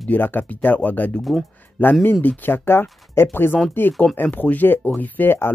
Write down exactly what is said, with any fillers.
de la capitale Ouagadougou, la mine de Kiaka est présentée comme un projet aurifère à